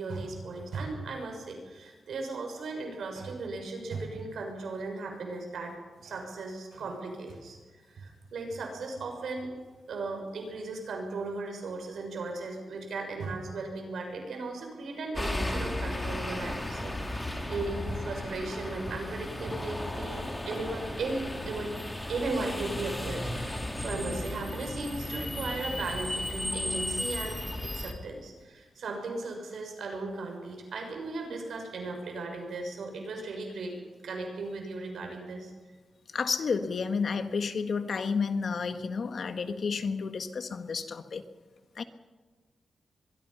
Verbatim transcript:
hear these points. And I must say, there's also an interesting relationship between control and happiness that success complicates. Like success often uh, increases control over resources and choices, which can enhance well-being, but it can also create an illusion of control over life, leading to frustration and unpredictability anyone, anyone, inevitably appears. So I must say, happiness seems to require a balance between agency and acceptance, something success alone can't teach. I think we have discussed enough regarding this, so it was really great connecting with you regarding this. Absolutely. I mean, I appreciate your time and uh, you know uh, dedication to discuss on this topic. Thank